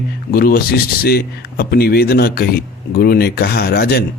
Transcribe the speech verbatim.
गुरु वशिष्ठ से अपनी वेदना कही। गुरु ने कहा, राजन,